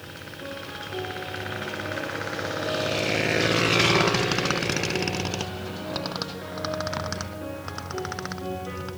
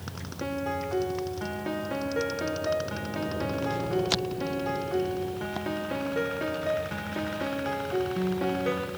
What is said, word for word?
(no speech)